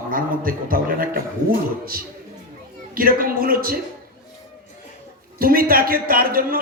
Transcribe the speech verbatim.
ওনার মধ্যে কোথাও যেন একটা ভুল হচ্ছে। কিরকম ভুল হচ্ছে? তুমি তাকে তার জন্য